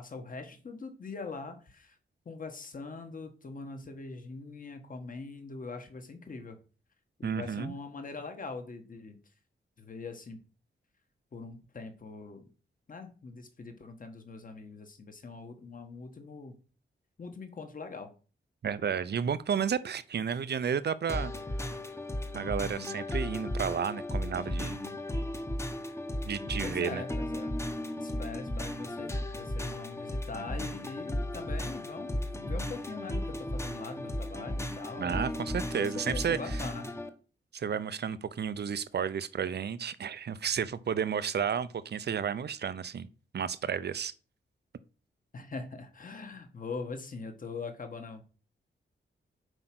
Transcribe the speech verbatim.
passa o resto do dia lá conversando, tomando uma cervejinha, comendo. Eu acho que vai ser incrível. E vai ser Uhum. uma maneira legal de, de ver assim por um tempo, né? Me despedir por um tempo dos meus amigos, assim. Vai ser uma, u- uma- um último, um último encontro legal. Verdade. E o bom é que pelo menos é pertinho, né? Rio de Janeiro dá pra a galera sempre indo pra lá, né? Combinava de, de te Pois ver, é, né? pois é. Espero, espero que vocês, que vocês vão visitar e, e também vão ver um pouquinho mais do que eu estou fazendo lá, do meu trabalho e tal. Ah, com Vai certeza. ser, Sempre vai ser você, bacana. você vai mostrando um pouquinho dos spoilers pra gente. O que você for poder mostrar um pouquinho, você já vai mostrando, assim, umas prévias. Vou, vou sim, eu estou acabando